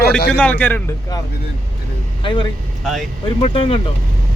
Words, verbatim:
ഓടിക്കുന്ന ആൾക്കാരുണ്ട്. ഒരു മുട്ടം കണ്ടോ?